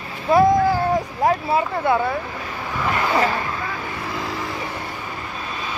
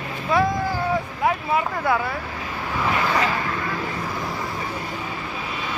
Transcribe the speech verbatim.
बस लाइट मारते जा रहे हैं।